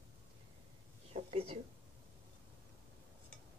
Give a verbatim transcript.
সব কিছু